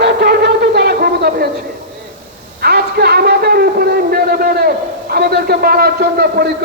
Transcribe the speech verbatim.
তারা ক্ষমতা পেয়েছে, আজকে আমাদের উপরে মেরে মেরে আমাদেরকে মারার জন্য পরিকল্পনা